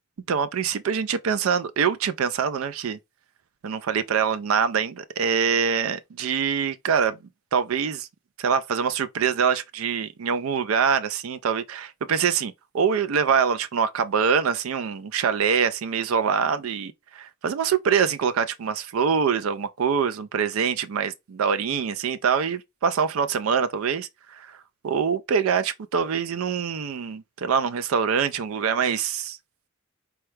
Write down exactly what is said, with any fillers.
Então, a princípio a gente tinha pensado, eu tinha pensado, né, que eu não falei pra ela nada ainda, é de, cara, talvez, sei lá, fazer uma surpresa dela, tipo, de ir em algum lugar, assim, talvez. Eu pensei assim, ou eu levar ela, tipo, numa cabana, assim, um, um chalé, assim, meio isolado e fazer uma surpresa, assim, colocar, tipo, umas flores, alguma coisa, um presente mais daorinha, assim, e tal, e passar um final de semana, talvez. Ou pegar, tipo, talvez ir num, sei lá, num restaurante, um lugar mais